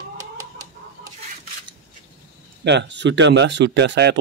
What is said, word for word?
Nah, sudah Mbah, sudah saya